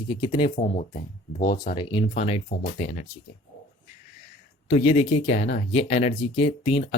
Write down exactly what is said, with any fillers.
ठीक है, कितने फॉर्म होते हैं, बहुत सारे इनफाइनाइट फॉर्म होते हैं एनर्जी के। तो ये देखिए क्या है ना, ये एनर्जी के तीन